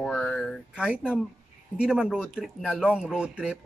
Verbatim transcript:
or kahit na hindi naman road trip na long road trip